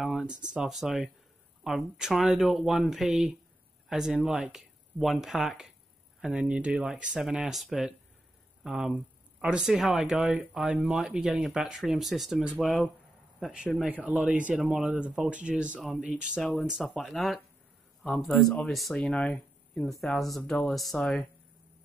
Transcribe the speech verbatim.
balance and stuff. So I'm trying to do it one P, as in like one pack, and then you do like seven S, but um, I'll just see how I go. I might be getting a Batrium system as well. That should make it a lot easier to monitor the voltages on each cell and stuff like that. Um, those obviously, you know, in the thousands of dollars. So